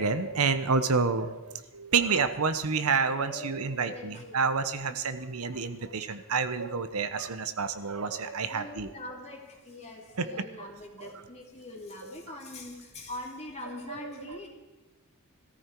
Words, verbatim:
and also ping me up once we have once you invite me. Uh, once you have sent me the invitation, I will go there as soon as possible. Once I have the. You'll love it. Yes, you'll love it. Definitely, you'll love it. On on the Ramzan day,